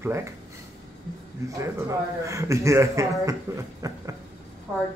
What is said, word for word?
plek? You said, or not? Yeah. Hard, hard